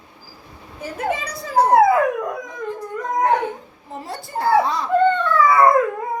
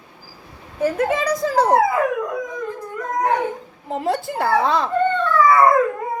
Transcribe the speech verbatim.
ఎందుకు ఏడుస్తుండు? మమ్మ వచ్చిందా?